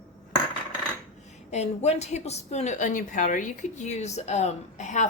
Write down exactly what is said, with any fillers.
And one tablespoon of onion powder. You could use um, half